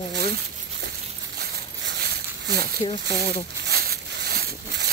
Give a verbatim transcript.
forward. I'm not careful, it'll